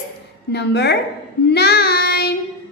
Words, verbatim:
Number nine.